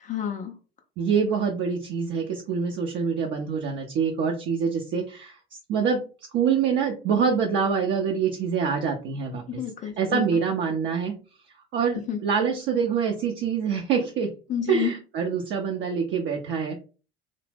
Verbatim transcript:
हाँ। ये बहुत बड़ी चीज़ है कि स्कूल में सोशल मीडिया बंद हो जाना चाहिए। एक और चीज़ है जिससे स मतलब स्कूल में ना बहुत बदलाव आएगा अगर ये चीज़ें आ जाती हैं वापस, बिल्कुल, ऐसा सही कहा। मेरा मानना है। और हुँ, लालच तो देखो ऐसी चीज़ है कि जी। हर दूसरा बंदा लेके बैठा है।